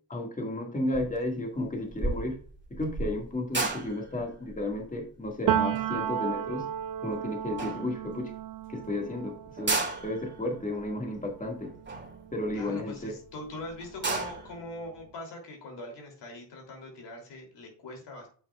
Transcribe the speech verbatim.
aunque uno tenga ya decidido como que si quiere morir, yo creo que hay un punto en el que si uno está literalmente, no sé, a cientos de metros, uno tiene que decir, uy, pucha, ¿qué estoy haciendo? Eso debe ser fuerte, una imagen impactante. Pero claro, igual pues gente... es, ¿tú, ¿tú no has visto cómo, cómo pasa que cuando alguien está ahí tratando de tirarse, le cuesta bastante